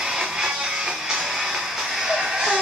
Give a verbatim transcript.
(no speech)